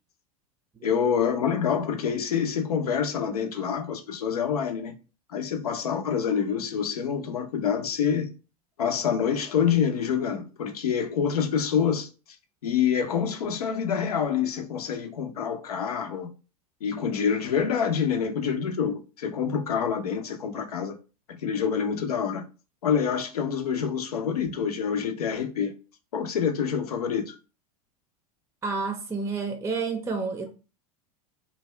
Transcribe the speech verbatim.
Eu é mó legal, porque aí você você conversa lá dentro lá com as pessoas, é online, né. Aí você passa horas ali, viu, se você não tomar cuidado, você passa a noite todinha ali jogando, porque é com outras pessoas, e é como se fosse uma vida real ali, você consegue comprar o carro, e com dinheiro de verdade, né, nem com dinheiro do jogo. Você compra o carro lá dentro, você compra a casa, aquele jogo ali é muito da hora. Olha, eu acho que é um dos meus jogos favoritos hoje, é o G T A R P. Qual que seria teu jogo favorito? Ah, sim, é, é então,